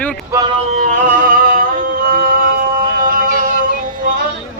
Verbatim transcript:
diyor ki